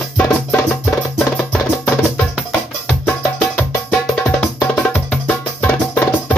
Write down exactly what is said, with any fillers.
(no speech)